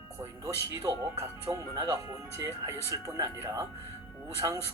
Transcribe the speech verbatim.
고인도 시도 각종 문화가 혼재하였을 뿐 아니라 우상